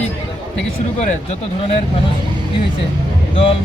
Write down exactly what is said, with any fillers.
থেকে শুরু করে যত ধরনের মানুষ কি হয়েছে দল